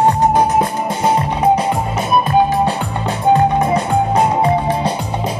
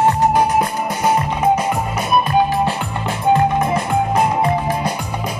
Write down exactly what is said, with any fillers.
(no speech)